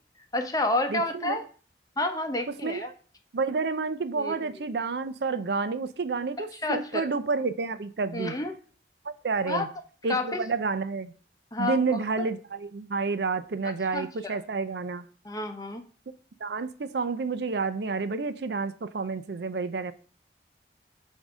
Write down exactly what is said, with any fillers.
अच्छा, और क्या देखिए होता है? वो, हाँ हाँ, देखी उसमें है। वहीदा रहमान की बहुत अच्छी हम्म। डांस और गाने, उसके गाने तो अच्छा अच्छा। सुपर डुपर हिट हैं अभी तक भी, हम्म। बहुत प्यारे हाँ, तो हैं। एक वो काफी। वाला गाना है, हाँ, दिन कौन सा? ढल जाए हाय रात न अच्छा जाए, कुछ अच्छा। ऐसा है गाना। हाँ हाँ। तो डांस के सॉन्ग भी मुझे याद नहीं आ रहे, बड़ी अच्छी डांस परफॉर्मेंसेज है वहीदा रहमान।